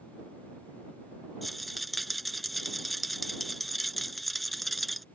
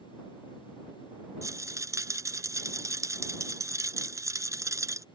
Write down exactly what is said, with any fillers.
(no speech)